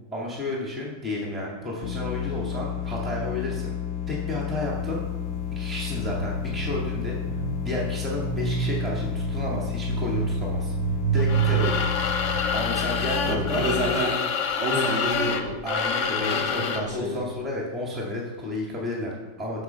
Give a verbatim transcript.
Ama şöyle düşün, diyelim yani profesyonel oyuncu da olsan hata yapabilirsin. Tek bir hata yaptın, iki kişisin zaten. Bir kişi öldüğünde diğer kişilerin beş kişiye karşı tutunamaz, hiçbir koridoru tutunamaz. Direkt biter olur. Ama mesela diğer koridorda zaten on saniyede aynen öyle. Ondan sonra evet on saniyede kuleyi yıkabilirler. Ama